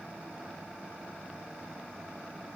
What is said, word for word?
(no speech)